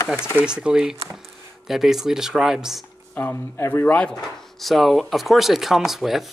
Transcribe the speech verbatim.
That's basically that basically describes um, every rival. So of course it comes with